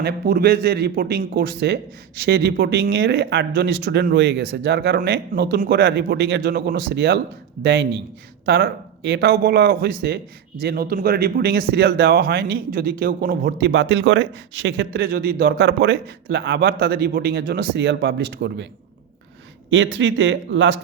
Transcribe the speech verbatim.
মানে পূর্বে যে রিপোর্টিং করছে সেই রিপোর্টিংয়ের আটজন স্টুডেন্ট রয়ে গেছে, যার কারণে নতুন করে আর রিপোর্টিংয়ের জন্য কোনো সিরিয়াল দেয়নি। তার এটাও বলা হয়েছে যে নতুন করে রিপোর্টিংয়ের সিরিয়াল দেওয়া হয়নি, যদি কেউ কোনো ভর্তি বাতিল করে সেক্ষেত্রে যদি দরকার পড়ে তাহলে আবার তাদের রিপোর্টিংয়ের জন্য সিরিয়াল পাবলিশ করবে। এ থ্রিতে লাস্ট